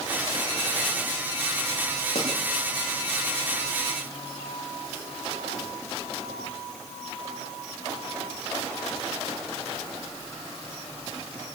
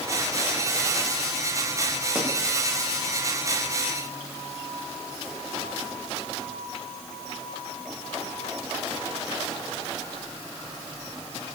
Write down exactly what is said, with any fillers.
(no speech)